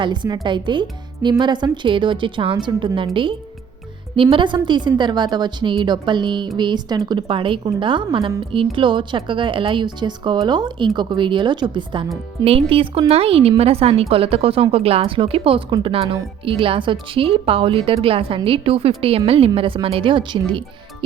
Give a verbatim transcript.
కలిసినట్టయితే నిమ్మరసం చేదు వచ్చే ఛాన్స్ ఉంటుందండి. నిమ్మరసం తీసిన తర్వాత వచ్చిన ఈ డొప్పల్ని వేస్ట్ అనుకుని పడేయకుండా మనం ఇంట్లో చక్కగా ఎలా యూస్ చేసుకోవాలో ఇంకొక వీడియోలో చూపిస్తాను. నేను తీసుకున్న ఈ నిమ్మరసాన్ని కొలత కోసం ఒక గ్లాస్లోకి పోసుకుంటున్నాను. ఈ గ్లాస్ వచ్చి పావు లీటర్ గ్లాస్ అండి. టూ ఫిఫ్టీ ఎంఎల్ నిమ్మరసం అనేది వచ్చింది.